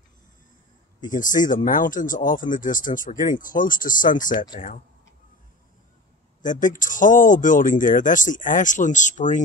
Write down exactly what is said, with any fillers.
You can see the mountains off in the distance. We're getting close to sunset now. That big tall building there, that's the Ashland Springs